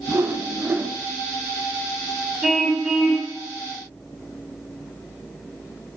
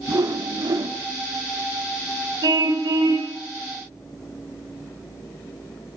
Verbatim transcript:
(no speech)